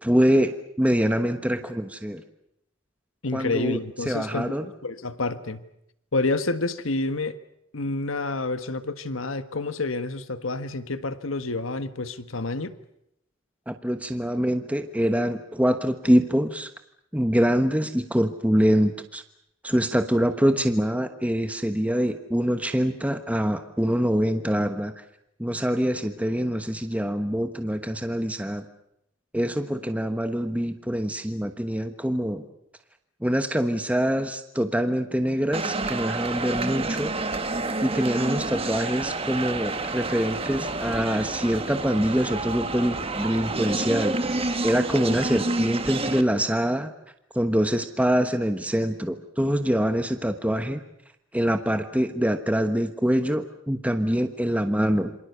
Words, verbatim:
pude medianamente reconocer Increíble. cuando se Entonces, bajaron. comencemos por esa parte. ¿Podría usted describirme una versión aproximada de cómo se veían esos tatuajes, en qué parte los llevaban y pues su tamaño? Aproximadamente eran cuatro tipos grandes y corpulentos. Su estatura aproximada eh, sería de uno ochenta a uno noventa, la verdad. No sabría decirte bien, no sé si llevaban botas, no alcancé a analizar eso porque nada más los vi por encima. Tenían como unas camisas totalmente negras que no dejaban ver mucho y tenían unos tatuajes como referentes a cierta pandilla o cierto grupo delin- delincuencial. Era como una serpiente entrelazada con dos espadas en el centro. Todos llevaban ese tatuaje en la parte de atrás del cuello y también en la mano.